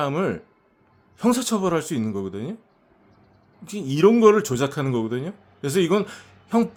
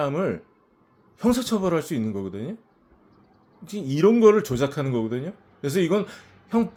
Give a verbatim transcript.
사람을 형사처벌할 수 있는 거거든요. 이런 거를 조작하는 거거든요. 그래서 이건 형